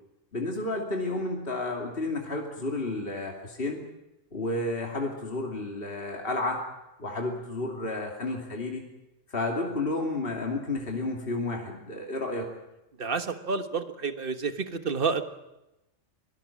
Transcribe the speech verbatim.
بالنسبة بقى لتاني يوم أنت قُلت لي إنك حابب تزور الحسين، وحابب تزور القلعة، وحابب تزور خان الخليلي، فدول كلّهم ممكن نخلّيهم في يوم واحد، إيه رأيك؟ ده عسل خالص برضه، هيبقى زي فكرة الهائق